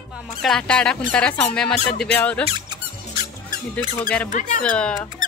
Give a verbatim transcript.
ಮಕ್ಕಳು ಆಟ ಆಡಕ್ ಕುಂತಾರ. ಸೌಮ್ಯ ಮತ್ತು ದಿವ್ಯಾ ಅವರು ಇದಕ್ಕೆ ಹೋಗ್ಯಾರ ಬುಕ್ಸ್